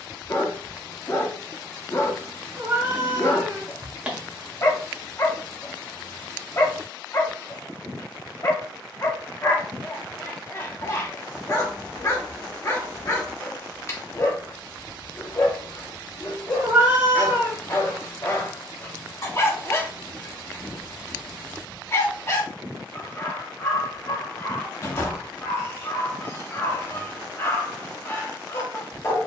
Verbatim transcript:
(no speech)